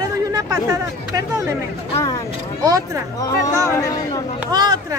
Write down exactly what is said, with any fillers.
Le doy una patada, perdóneme. Ah, no. Otra, oh, perdóneme. No, no, no. Otra.